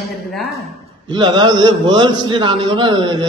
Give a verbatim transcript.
இருக்குதா? இல்ல, அதாவது வேர்ல்ட்ஸ்ல நான்